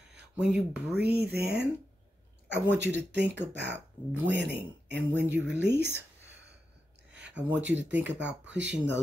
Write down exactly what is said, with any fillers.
When you breathe in, I want you to think about winning. And when you release, I want you to think about pushing those